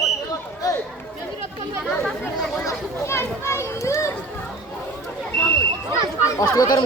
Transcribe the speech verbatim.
অস্থিরতার